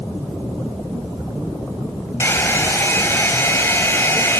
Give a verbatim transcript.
(no speech)